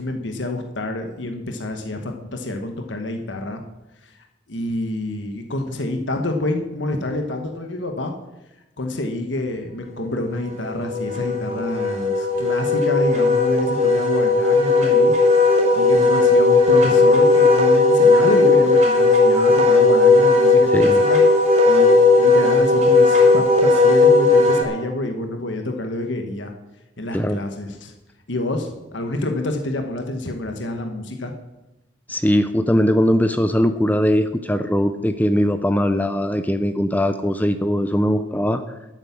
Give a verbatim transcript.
me empiece a gustar y empezar así a fantasear con tocar la guitarra. Y conseguí tanto, después de molestarle tanto a mi papá, conseguí que me compré una guitarra así, esas guitarras clásicas, digamos, de ese toque moderno por ahí, y que me hacía un profesor que me enseñaba, y que me enseñaba a tocar guaraña, música clásica, y literal así mis fantasías y mis pesadillas por ahí, porque no podía tocar lo que quería en las claro. clases. ¿Y vos? ¿Algún instrumento así te llamó la atención gracias a la música? Sí, justamente cuando empezó esa locura de escuchar rock, de que mi papá me hablaba, de que me contaba cosas y todo eso me mostraba,